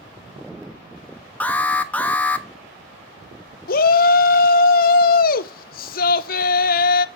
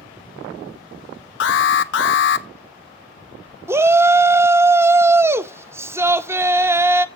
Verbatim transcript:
Woo! Selfie!